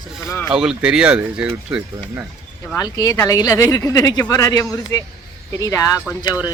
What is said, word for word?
அவங்களுக்கு தெரியாது. சரி விட்டுரு. இப்போ என்ன வாழ்க்கையே தலையில இருக்குன்னு நினைக்க போறாரு என் புருஷே. தெரியுதா கொஞ்சம் ஒரு